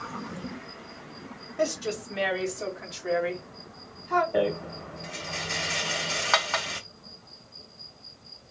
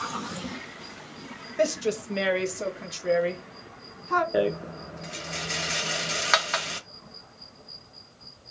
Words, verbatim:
Mistress Mary so contrary. How okay.